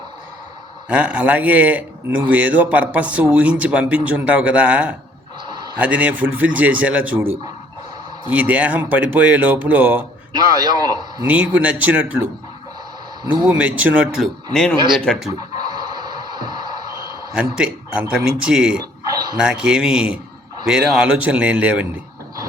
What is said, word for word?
అలాగే నువ్వేదో పర్పస్ ఊహించి పంపించుంటావు కదా, అది నేను ఫుల్ఫిల్ చేసేలా చూడు. ఈ దేహం పడిపోయే లోపల నీకు నచ్చినట్లు, నువ్వు మెచ్చినట్లు నేను ఉండేటట్లు, అంతే. అంతమించి నాకేమీ వేరే ఆలోచనలు ఏం లేవండి.